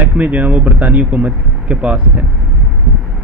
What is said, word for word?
में जो है वो बरतानी हुकूमत के पास थे।